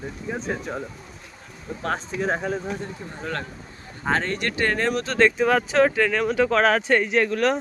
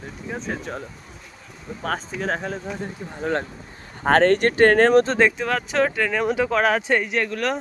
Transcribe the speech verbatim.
ঠিক আছে চলো ওই পাশ থেকে দেখালে তোমাদের কি ভালো লাগবে। আর এই যে ট্রেনের মতো দেখতে পাচ্ছ, ট্রেনের মতো করা আছে এই যে এগুলো